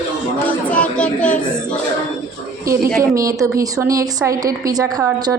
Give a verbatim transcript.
এদিকে মেয়ে তো ভীষণই এক্সাইটেড পিজা খাওয়ার জন্য।